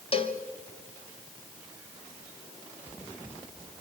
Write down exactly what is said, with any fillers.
(no speech)